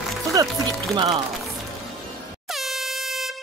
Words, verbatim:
それでは次いきます。